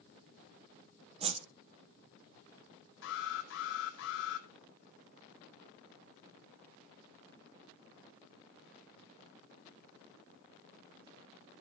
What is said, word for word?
(no speech)